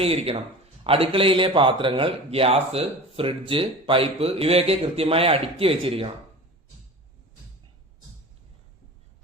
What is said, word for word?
ക്രമീകരിക്കണം. അടുക്കളയിലെ പാത്രങ്ങൾ, gas, fridge, pipe ഇവയൊക്കെ കൃത്യമായി അടുക്കി വെച്ചിരിക്കണം.